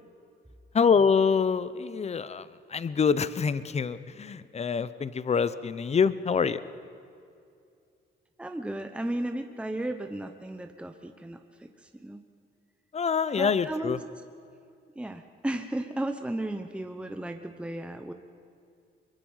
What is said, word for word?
Hello. Yeah, I'm good. Thank you. Uh, thank you for asking. And you? How are you? I'm good. I mean, a bit tired, but nothing that coffee cannot fix, you know. Oh, yeah, But you're I was, true. yeah, I was wondering if you would like to play a.